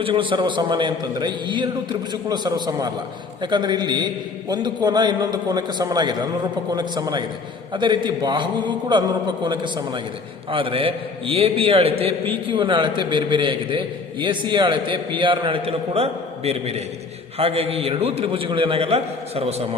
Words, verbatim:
ತ್ರಿಭುಜಗಳು ಸರ್ವಸಮಾನ ಅಂತಂದರೆ ಈ ಎರಡು ತ್ರಿಭುಜಗಳು ಸರ್ವಸಮ ಅಲ್ಲ. ಯಾಕಂದರೆ ಇಲ್ಲಿ ಒಂದು ಕೋನ ಇನ್ನೊಂದು ಕೋನಕ್ಕೆ ಸಮನಾಗಿದೆ, ಅನುರೂಪ ಕೋನಕ್ಕೆ ಸಮನಾಗಿದೆ. ಅದೇ ರೀತಿ ಬಾಹುವಿಗೂ ಕೂಡ ಅನುರೂಪ ಕೋನಕ್ಕೆ ಸಮನಾಗಿದೆ. ಆದರೆ ಎ ಬಿ ಅಳತೆ ಪಿ ಕ್ಯೂನ ಅಳತೆ ಬೇರೆ ಬೇರೆಯಾಗಿದೆ, ಎ ಸಿ ಅಳತೆ ಪಿ ಆರ್ನ ಅಳತೆನೂ ಕೂಡ ಬೇರೆ ಬೇರೆಯಾಗಿದೆ. ಹಾಗಾಗಿ ಎರಡೂ ತ್ರಿಭುಜಗಳು ಏನಾಗಲ್ಲ, ಸರ್ವಸಮ.